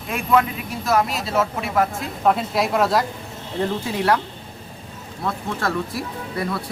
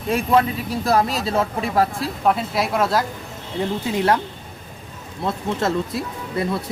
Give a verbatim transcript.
এই কোয়ান্টিটি কিন্তু আমি এই যে লটপটি পাচ্ছি, তখন ট্রাই করা যাক। এই যে লুচি নিলাম, মচমচা লুচি, দেন হচ্ছে